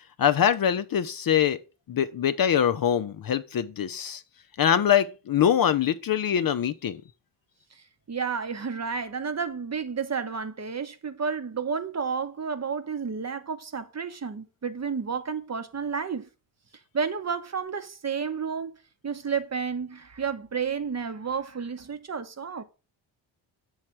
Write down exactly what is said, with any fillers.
I've had relatives say, "Be- Beta, you're home, help with this." And I'm like, no, I'm literally in a meeting. Yeah, you're right. Another big disadvantage people don't talk about is lack of separation between work and personal life. When you work from the same room you sleep in, your brain never fully switches off.